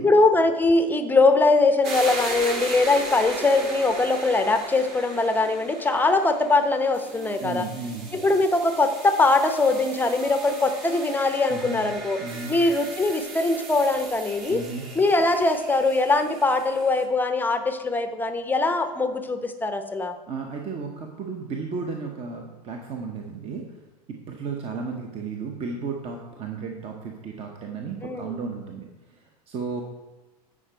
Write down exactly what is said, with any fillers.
ఇప్పుడు మనకి ఈ గ్లోబలైజేషన్ వల్ల కానివ్వండి, లేదా ఈ కల్చర్ని ఒకళ్ళొకళ్ళు అడాప్ట్ చేసుకోవడం వల్ల కానివ్వండి, చాలా కొత్త పాటలు అనేవి వస్తున్నాయి కదా. ఇప్పుడు మీకు ఒక కొత్త పాట శోధించాలి, మీరు ఒకటి కొత్తది వినాలి అనుకున్నారనుకో, మీ రుచిని విస్తరించుకోవడానికి అనేది మీరు ఎలా చేస్తారు? ఎలాంటి పాటలు వైపు కానీ, ఆర్టిస్టుల వైపు కానీ ఎలా మొగ్గు చూపిస్తారు అసలు? ఆ! అయితే ఒకప్పుడు బిల్‌బోర్డ్ అనే ఒక ప్లాట్‌ఫార్మ్ ఉండేదండి. ఇప్పట్లో చాలా మందికి తెలీదు. బిల్‌బోర్డ్ టాప్ వంద, టాప్ యాభై, టాప్ పది అని ఒక కౌంట్‌డౌన్ ఉంటుంది. సో